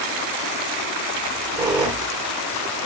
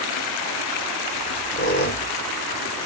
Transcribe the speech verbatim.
(no speech)